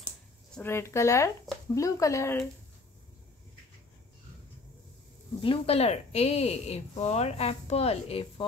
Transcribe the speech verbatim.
red color, blue color, blue color. A, A for apple, A for